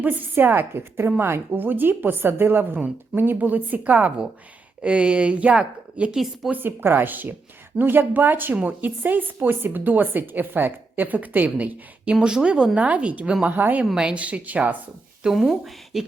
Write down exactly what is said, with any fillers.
Без всяких тримань у воді посадила в ґрунт. Мені було цікаво, як, який спосіб краще. Ну, як бачимо, і цей спосіб досить ефект, ефективний. І, можливо, навіть вимагає менше часу. Тому